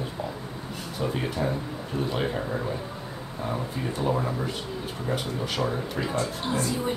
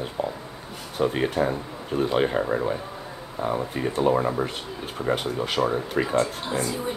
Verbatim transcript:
as well. So if you get ten, you lose all your hair right away. Um, if you get the lower numbers, it's progressively go shorter, three cuts. And